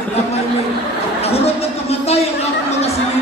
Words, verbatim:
Kung kamatay ang akong mga silid.